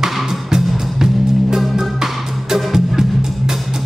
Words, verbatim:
(no speech)